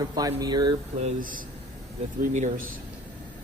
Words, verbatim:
five meter plus the three meters.